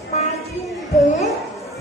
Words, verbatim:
மகிழ்ந்து